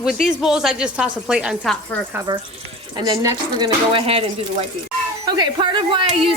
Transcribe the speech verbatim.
With these bowls, I just toss a plate on top for a cover. And then next we're gonna go ahead and do the white beans. Okay, part of why I use